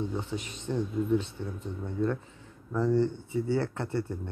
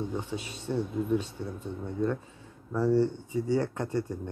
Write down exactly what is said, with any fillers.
Yoxsa şişsiniz, düzdür istəyirəm sözümə görə. Məni ciddiyə kateterlə